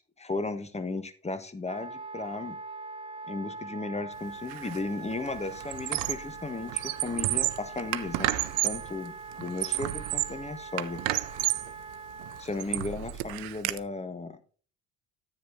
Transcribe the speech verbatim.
foram justamente para a cidade para em busca de melhores condições de vida. E, e uma dessas famílias foi justamente a família, as famílias, né? Tanto do meu sogro quanto da minha sogra. Se eu não me engano, a família da,